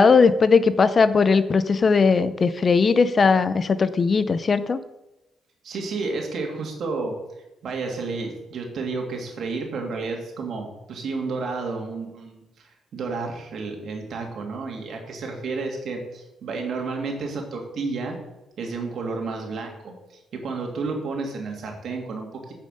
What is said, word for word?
después de que pasa por el proceso de, de freír esa, esa tortillita, ¿cierto? Sí, sí, es que justo, vaya, se le, yo te digo que es freír, pero en realidad es como, pues sí, un dorado, un, un dorar el, el taco, ¿no? Y a qué se refiere es que vaya, normalmente esa tortilla es de un color más blanco y cuando tú lo pones en el sartén con un poquito,